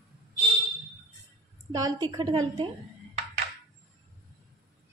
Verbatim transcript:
लाल तिखट घालते,